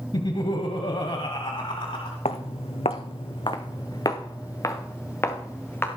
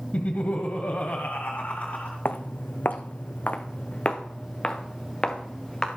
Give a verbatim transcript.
(no speech)